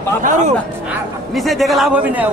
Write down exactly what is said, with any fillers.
নিচে দেখে লাভ হবে না।